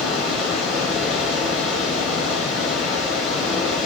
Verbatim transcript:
(no speech)